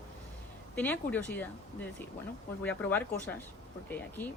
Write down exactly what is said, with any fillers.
Tenía curiosidad de decir, bueno, pues voy a probar cosas, porque aquí